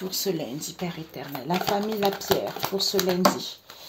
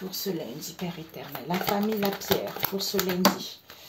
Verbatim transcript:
pour ce lundi, Père éternel. La famille La Pierre pour ce lundi.